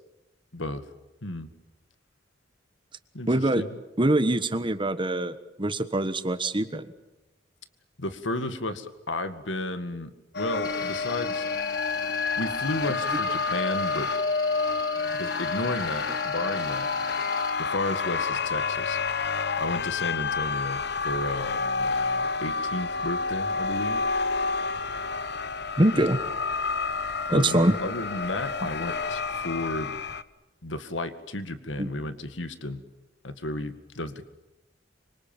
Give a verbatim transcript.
Both. Hmm. What about what about you? Tell me about uh, where's the farthest west you've been? The furthest west I've been, well, besides, we flew west for Japan, but ignoring that, barring that, the farthest west is Texas. I went to San Antonio for uh, my eighteenth birthday, I believe. Okay. That's fun. Other than that, I went for the flight to Japan. We went to Houston. That's where we, that was the